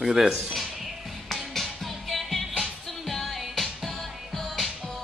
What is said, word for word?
Look at this.